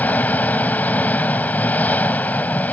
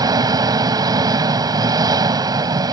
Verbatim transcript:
(no speech)